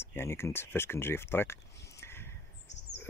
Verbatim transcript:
يعني كنت فاش كنت جاي في الطريق